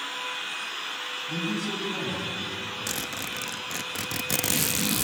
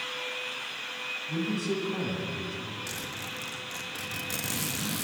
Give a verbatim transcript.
Maybe it's okay.